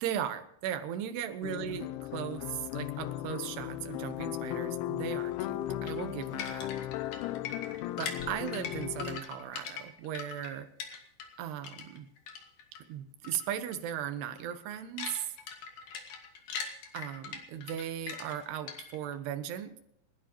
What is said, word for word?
They are, they are. When you get really close, like, up close shots of jumping spiders, they are cute. I will give you that. But I lived in southern Colorado where um, the spiders there are not your friends. Um, they are out for vengeance.